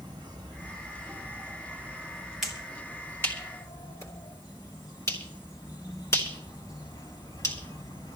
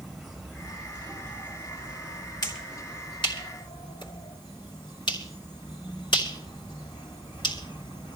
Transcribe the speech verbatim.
(no speech)